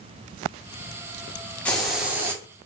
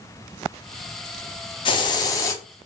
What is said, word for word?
(no speech)